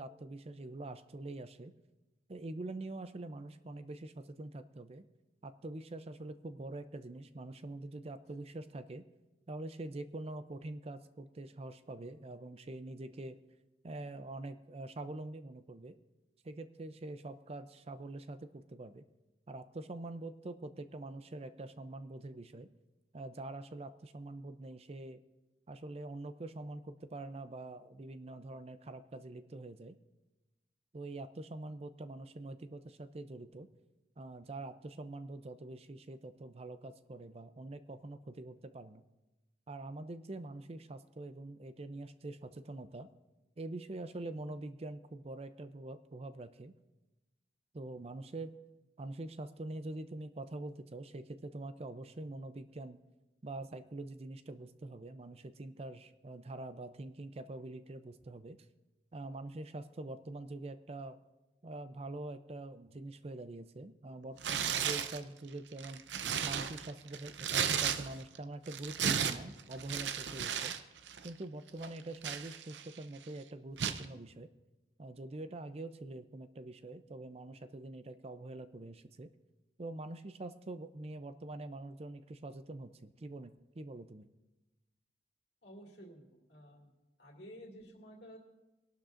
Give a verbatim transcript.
আত্মবিশ্বাস এগুলো আসলেই আসে। তো এগুলো নিয়েও আসলে মানুষকে অনেক বেশি সচেতন থাকতে হবে। আত্মবিশ্বাস আসলে খুব বড় একটা জিনিস। মানুষের মধ্যে যদি আত্মবিশ্বাস থাকে তাহলে সে যে কোনো কঠিন কাজ করতে সাহস পাবে এবং সে নিজেকে আহ, অনেক আহ, স্বাবলম্বী মনে করবে। সেক্ষেত্রে সে সব কাজ সাফল্যের সাথে করতে পারবে। আর আত্মসম্মান বোধ তো প্রত্যেকটা মানুষের একটা সম্মান বোধের বিষয়। আহ, যার আসলে আত্মসম্মান বোধ নেই সে আসলে অন্যকেও সম্মান করতে পারে না বা বিভিন্ন ধরনের খারাপ কাজে লিপ্ত হয়ে যায়। তো এই আত্মসম্মান বোধটা মানুষের নৈতিকতার সাথে জড়িত। আহ, যার আত্মসম্মান বোধ যত বেশি সে তত ভালো কাজ করে বা অন্যের কখনো ক্ষতি করতে পারে না। আর আমাদের যে মানসিক স্বাস্থ্য এবং এটা নিয়ে আসছে সচেতনতা, এই বিষয়ে আসলে মনোবিজ্ঞান খুব বড় একটা প্রভাব প্রভাব রাখে। তো মানুষের মানসিক স্বাস্থ্য নিয়ে যদি তুমি কথা বলতে চাও সেক্ষেত্রে তোমাকে অবশ্যই মনোবিজ্ঞান বা সাইকোলজি জিনিসটা বুঝতে হবে। মানুষের চিন্তার আহ, ধারা বা থিঙ্কিং ক্যাপাবিলিটিটা বুঝতে হবে। আহ, মানসিক স্বাস্থ্য বর্তমান যুগে একটা আহ, ভালো একটা জিনিস হয়ে দাঁড়িয়েছে। আহ, বর্তমান আগেকার যুগে যেমন মানসিক স্বাস্থ্য মানুষ তেমন একটা গুরুত্বপূর্ণ না, অবহেলা করতে গেছে, কিন্তু বর্তমানে এটা শারীরিক সুস্থতার মতোই একটা গুরুত্বপূর্ণ বিষয়। আহ, যদিও এটা আগেও ছিল এরকম একটা বিষয়, তবে মানুষ এতদিন এটাকে অবহেলা করে এসেছে। তো মানসিক স্বাস্থ্য নিয়ে বর্তমানে মানুষজন একটু সচেতন হচ্ছে, কি বলে কি বলো তুমি? অবশ্যই বন্ধু। আহ, আগে যে সময়কার